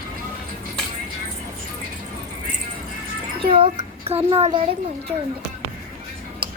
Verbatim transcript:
కన్ను ఆల్రెడీ మంచిగా ఉంది.